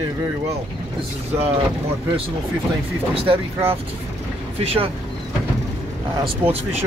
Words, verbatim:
Yeah, very well. This is uh, my personal fifteen fifty Stabby Craft fisher, uh, sports fisher.